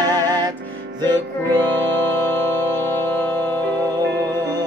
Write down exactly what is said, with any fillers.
at the cross.